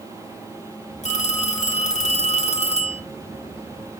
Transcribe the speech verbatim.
(no speech)